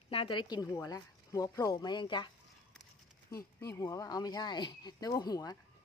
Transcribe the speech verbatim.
น่าจะได้กินหัวแล้วหัวโผล่ไหมยังจ๊ะนี่นี่หัวว่าเอาไม่ใช่นึกว่าหัว